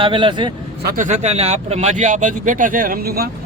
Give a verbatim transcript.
આવેલા છે. સાથે સાથે અને આપણે માજી આ બાજુ બેઠા છે રમજુમાં.